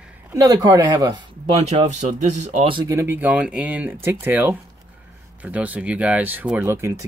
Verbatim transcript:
Another card I have a bunch of, so this is also going to be going in Tick Tail. For those of you guys who are looking to